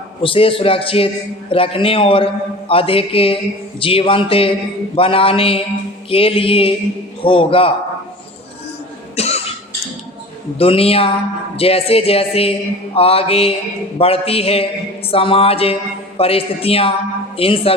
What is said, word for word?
उसे सुरक्षित रखने और अधिक जीवंत बनाने के लिए होगा। दुनिया जैसे जैसे आगे बढ़ती है, समाज परिस्थितियाँ इन सब